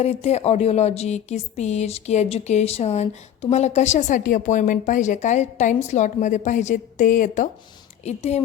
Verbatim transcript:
तर इथे ऑडिओलॉजी की स्पीच की एज्युकेशन, तुम्हाला कशासाठी अपॉइंटमेंट पाहिजे, काय टाईम स्लॉटमध्ये पाहिजे ते येतं इथे.